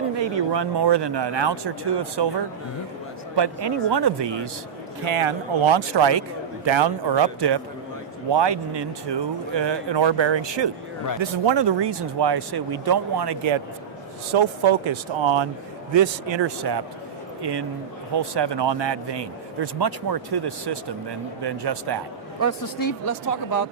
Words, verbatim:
maybe run more than an ounce or two of silver, mm-hmm. but any one of these can, along strike, down or up dip, widen into uh, an ore-bearing chute. Right. This is one of the reasons why I say we don't want to get so focused on this intercept in hole seven on that vein. There's much more to this system than, than just that. Well, so Steve, let's talk about